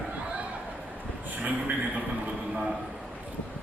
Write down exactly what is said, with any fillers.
ശിവൻകുട്ടി നേതൃത്വം കൊടുക്കുന്ന